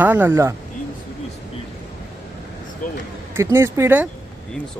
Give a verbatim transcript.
हाँ नल्ला। तीन सौ स्पीड। कितनी स्पीड है? तीन सौ।